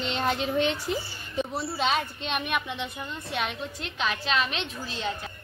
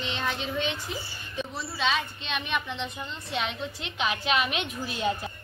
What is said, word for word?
হাজির হয়েছি। তো বন্ধুরা, আজকে আমি আপনাদের সঙ্গে শেয়ার করছি কাঁচা আমের ঝুরি আচার।